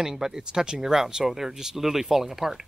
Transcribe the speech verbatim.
but it's touching the ground, so they're just literally falling apart.